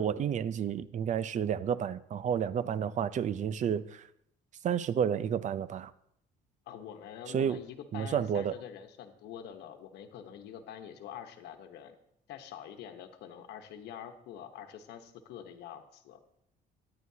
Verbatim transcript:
我一年级应该是两个班，然后两个班的话就已经是三十个人一个班了吧？啊，我们所以我们一个我们班三十个算多的。人算多的了，我们可能一个班也就二十来个人，再少一点的可能二十一二个、二十三四个的样子。